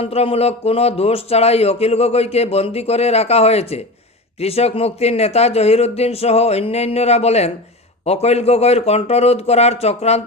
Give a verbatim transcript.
ষড়যন্ত্রমূলক কোনো দোষ ছাড়াই অখিল গগৈকে বন্দী করে রাখা হয়েছে। কৃষক মুক্তির নেতা জহিরুদ্দিন সহ অন্যান্যরা বলেন, অখিল গগৈর কণ্ঠরোধ করার চক্রান্ত